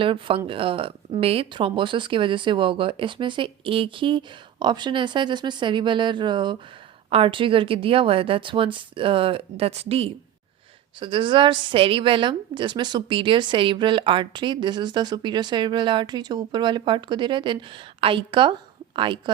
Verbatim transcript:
Vascular फंक में thrombosis की वजह से हुआ होगा। इसमें से एक ही ऑप्शन ऐसा है जिसमें सेरिबेलर आर्टरी करके दिया हुआ है, that's one that's D. So this is our cerebellum जिसमें superior cerebral artery, this is the superior cerebral artery जो ऊपर वाले पार्ट को दे रहा है। देन आइका, आइका